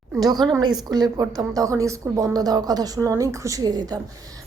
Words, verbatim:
যখন আমরা স্কুলে পড়তাম তখন স্কুল বন্ধ দেওয়ার কথা শুনে অনেক খুশি হয়ে যেতাম।